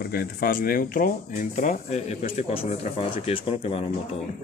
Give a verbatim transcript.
Fase neutro entra e, e queste qua sono le tre fasi che escono che vanno al motore.